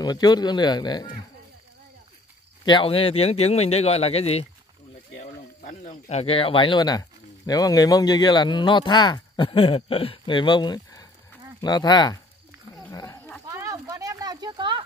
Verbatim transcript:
Một chút cũng được đấy. Kẹo nghe tiếng tiếng mình đây gọi là cái gì? Kẹo luôn, bánh luôn. À, kẹo bánh luôn à? Ừ. Nếu mà người Mông như kia là no tha. Người Mông ấy. No tha. Con không, con em nào chưa có.